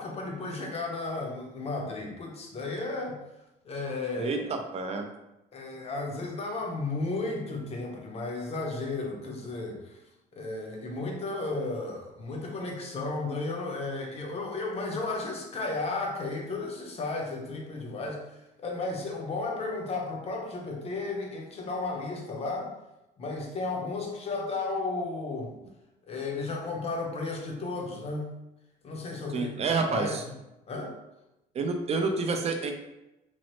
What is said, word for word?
para depois chegar na, em Madrid. Putz, daí é... é Eita pé! É, às vezes dava muito tempo, mas exagero, quer dizer, é, e muita, muita conexão. Daí eu, é, eu, eu, mas eu acho esse caiaque aí, todos esses sites, TripAdvisor, é, mas o bom é perguntar para o próprio G P T, ele, ele te dá uma lista lá, mas tem alguns que já dá o... ele já compara o preço de todos, né? Não sei se eu... Sim, é rapaz, é? Eu, não, eu não tive essa...